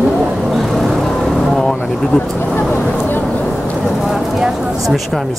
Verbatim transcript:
O, ona nie biegutki. Z myszkami